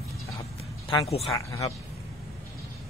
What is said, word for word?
นะครับทางขรุขระนะครับ